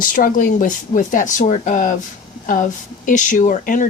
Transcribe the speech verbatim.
struggling with, with that sort of, of issue or energy